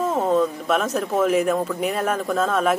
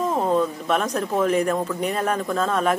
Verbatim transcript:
బలం సరిపోలేదేమో. ఇప్పుడు నేను ఎలా అనుకున్నానో అలాగే